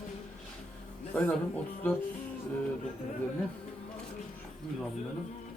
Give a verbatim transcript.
Sayın abim otuz dört dokuz üzerine. Buyurun abim benim.